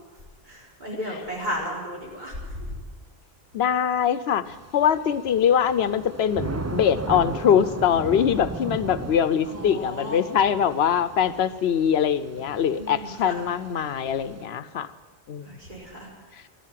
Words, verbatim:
ไปเดี๋ยวไปหาลองดูดีกว่าได้ค่ะเพราะว่าจริงๆเรียกว่าอันเนี้ยมันจะเป็นเหมือน based on true story แบบที่มันแบบ realistic อ่ะมันไม่ใช่แบบว่าแฟนตาซีอะไรอย่างเงี้ยหรือแอคชั่นมากมายอะไรอย่างเงี้ยค่ะโอเคค่ะ